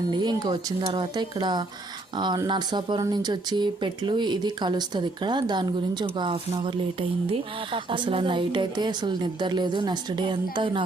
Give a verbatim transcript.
అండి. ఇంకా వచ్చిన తర్వాత ఇక్కడ నర్సాపురం నుంచి వచ్చి పెట్లు ఇది కలుస్తుంది ఇక్కడ. దాని గురించి ఒక హాఫ్ అన్ అవర్ లేట్ అయింది. అసలు నైట్ అయితే అసలు నిద్ర లేదు. నెక్స్ట్ డే అంతా నాకు